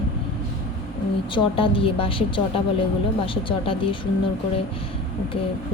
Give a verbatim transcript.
ওই চটা দিয়ে, বাঁশের চটা বলে ওগুলো, বাঁশের চটা দিয়ে সুন্দর করে ওকে